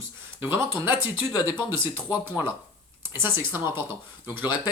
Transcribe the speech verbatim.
Donc vraiment ton attitude va dépendre de ces trois points là. Et ça c'est extrêmement important. Donc je le répète.